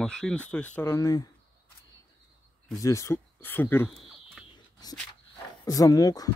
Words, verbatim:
Машин с той стороны. Здесь супер замок.